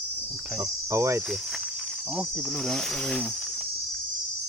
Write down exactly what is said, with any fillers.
เอาไว้ดิเอาเก็บไปเลยเลย